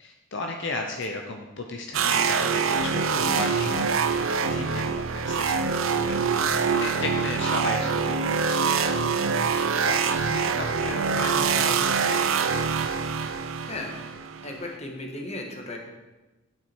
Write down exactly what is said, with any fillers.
তো অনেকে আছে এরকম প্রতিষ্ঠানে যারা আসলে co-working করে। এখানে সবাই হ্যাঁ, একবার টিম মিটিংয়ে ছোট এক